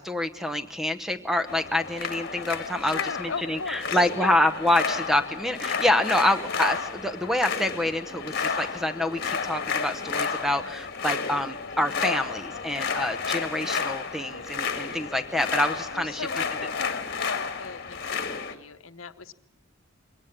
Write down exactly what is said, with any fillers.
storytelling can shape art, like, identity and things over time. I was just Oh, mentioning, cool. like, how I've watched the documentary yeah, no, I I s the the way I segued into it was just, like 'cause I know we keep talking about stories about, like, um, our families and, uh, generational things and and things like that, but I was just kinda So shifting I to have the a, a, a example for you, and that was